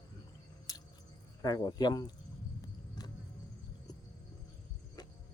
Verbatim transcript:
ใส่หัวเทียม